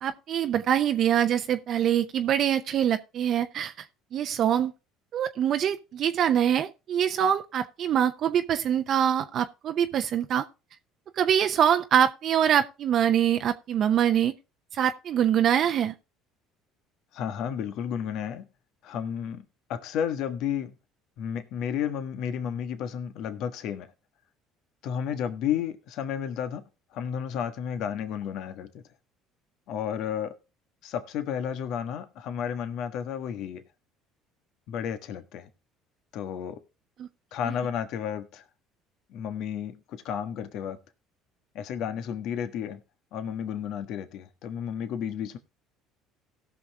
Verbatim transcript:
आपने बता ही दिया जैसे पहले कि बड़े अच्छे लगते हैं ये सॉन्ग। तो मुझे ये जानना है कि ये सॉन्ग आपकी माँ को भी पसंद था, आपको भी पसंद था। तो कभी ये सॉन्ग आपने और आपकी माँ ने, आपकी मम्मा ने साथ में गुनगुनाया है? हाँ, हाँ, बिल्कुल गुनगुनाया है। हम अक्सर जब भी मे मेरी और मम मेरी मम्मी की पसंद लगभग सेम है। तो हमें जब भी समय मिलता था, हम दोनों साथ में गाने गुनगुनाया करते थे। और अ, सबसे पहला जो गाना हमारे मन में आता था वो यही है, बड़े अच्छे लगते हैं। तो ओके। खाना बनाते वक़्त, मम्मी कुछ काम करते वक़्त ऐसे गाने सुनती रहती है और मम्मी गुनगुनाती रहती है। तो मैं मम्मी को बीच-बीच में